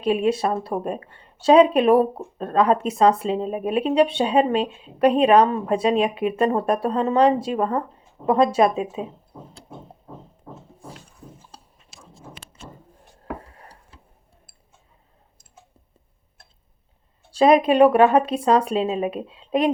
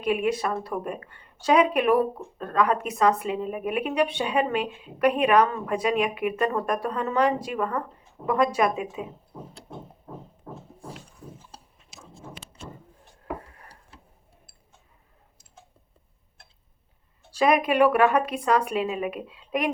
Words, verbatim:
के लिए शांत हो गए। शहर के लोग राहत की सांस लेने लगे। लेकिन जब शहर में कहीं राम भजन या कीर्तन होता तो हनुमान जी वहां पहुंच जाते थे। शहर के लोग राहत की सांस लेने लगे। लेकिन